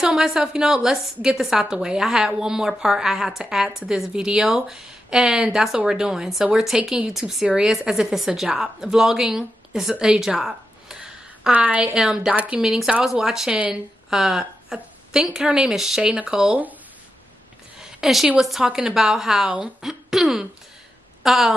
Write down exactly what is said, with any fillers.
Tell myself, you know, let's get this out the way. I had one more part I had to add to this video, and that's what we're doing. So we're taking YouTube serious as if it's a job. Vlogging is a job. I am documenting. So I was watching, uh, I think her name is Shay Nicole, and she was talking about how um